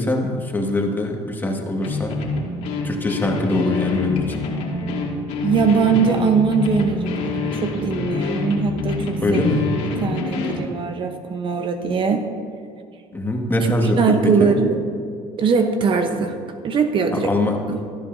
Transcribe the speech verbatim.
Sözleri de güzel olursa Türkçe şarkı da olur yani benim için. Yabancı Almanca öneririm. Çok dinliyorum. Hatta çok Öyle sevdiğim mi? bir tane biri var. Raf Komora diye. Hı hı. Ne tarz yapıyor peki? Şarkıları rap tarzı. Rap ya direkt. Alman,